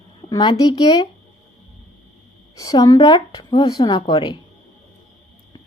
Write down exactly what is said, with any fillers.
মাদিকে সম্রাট ঘোষণা করে।